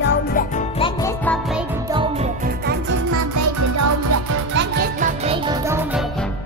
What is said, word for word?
Don't get, that is my baby, don't get, that is my baby, don't get, that is my baby, don't get.